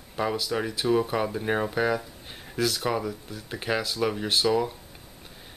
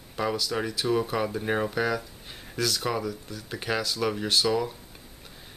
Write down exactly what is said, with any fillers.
Bible study tool called The Narrow Path. This is called the, the, the Castle of Your Soul.